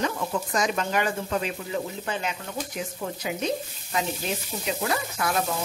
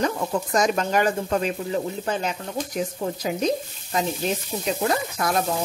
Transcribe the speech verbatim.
ఒక్కొక్కసారి బంగాళాదుంప వేపుడులో ఉల్లిపాయ లేకుండా కూడా చేసుకోవచ్చండి, కానీ వేసుకుంటే కూడా చాలా బాగుంటుంది.